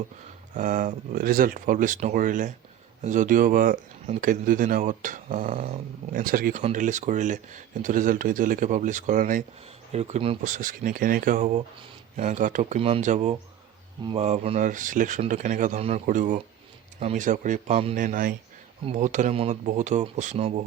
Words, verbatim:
Result publish নকৰিলে, যদিও বা দুদিন আগত এনচাৰকেইখন ৰিলিজ কৰিলে, কিন্তু ৰিজাল্টটো এতিয়ালৈকে পাব্লিছ কৰা নাই। ৰিক্ৰুইটমেণ্ট প্ৰচেছখিনি কেনেকৈ হ'ব, কাট অফ কিমান যাব, বা আপোনাৰ চিলেকশ্যনটো কেনেকুৱা ধৰণৰ কৰিব, আমি চাকৰি পাম নে নাই, বহুতৰে মনত বহুতো প্ৰশ্ন বহুত